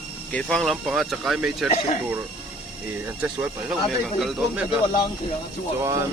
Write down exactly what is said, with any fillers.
ke fang lam panga chakai me cher tur e an che sual pa lo me kan kal don me ka chuan